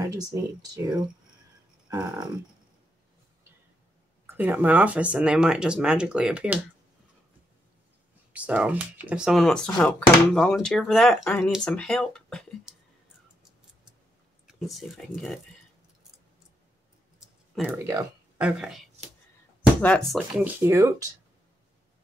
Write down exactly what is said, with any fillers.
I just need to um, clean up my office and they might just magically appear. So if someone wants to help, come volunteer for that. I need some help. Let's see if I can get it. There we go. Okay. So that's looking cute.